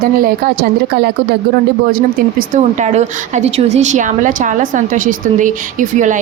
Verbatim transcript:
లేక చంద్రకళకు దగ్గరుండి భోజనం తినిపిస్తూ ఉంటాడు. అది చూసి శ్యామల చాలా సంతోషిస్తుంది. If you like